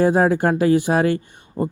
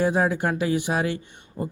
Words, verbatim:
పేదాడి కంటే ఈసారి